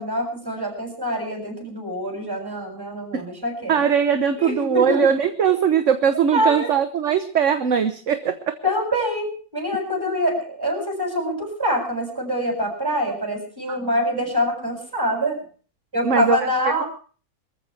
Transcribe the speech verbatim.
Não, porque senão já penso na areia dentro do olho, já não, não, não, não, deixa quieto. Areia dentro do olho, eu nem penso nisso, eu penso num cansaço nas pernas. Também. Menina, quando eu ia, eu não sei se eu sou muito fraca, mas quando eu ia pra praia, parece que o mar me deixava cansada. Eu Mas eu ficava acho que na,